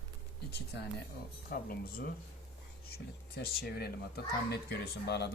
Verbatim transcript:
iki tane o kablomuzu şöyle ters çevirelim, hatta tam net görüyorsun bağladım.